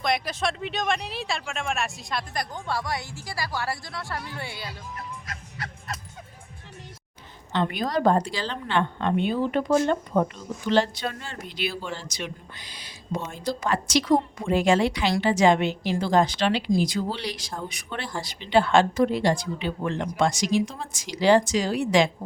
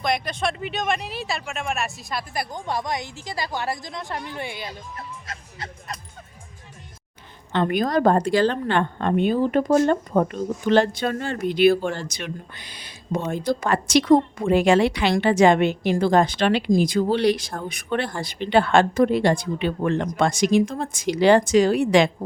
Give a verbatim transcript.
কয়েকটা short video বানিয়ে নিই, তারপরে আবার আসি, সাথে থাকো। বাবা এইদিকে দেখো আরেকজনও সামিল হয়ে গেল। আমিও আর বাদ গেলাম না, আমিও উঠে পড়লাম ফটো তোলার জন্য আর ভিডিও করার জন্য। ভয় তো পাচ্ছি খুব, পড়ে গেলেই ঠ্যাংটা যাবে, কিন্তু গাছটা অনেক নিচু বলেই সাহস করে হাজবেন্ডের হাত ধরে গাছে উঠে পড়লাম। পাশে কিন্তু আমার ছেলে আছে, ওই দেখো।